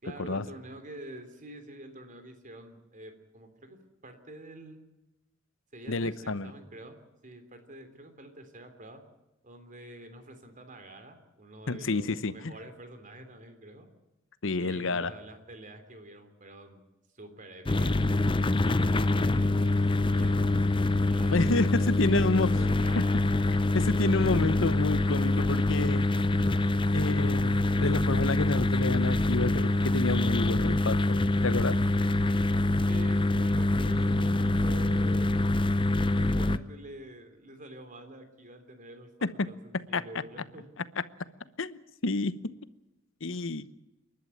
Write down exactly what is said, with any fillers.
Claro, el ¿Recordás? torneo que, sí, sí, el torneo que hicieron, eh, como creo que fue parte del, sería el Del tercer examen. examen, creo, sí, parte de, creo que fue la tercera prueba, donde nos presentan a Gara, uno de Sí, sí, los sí. mejores personajes también, creo, Sí, el y la- Gara. las peleas que hubieron fueron súper épicas, la verdad. Ese tiene un, mo- ese tiene un momento muy cómico porque eh, de la forma en la que Naruto le gana a Ichigo, que que tenía muy buen olfato. ¿Te acuerdas? Sí, igualmente le, le salió mal a Kiba tener el olfato tan sensible, creo. Sí. Y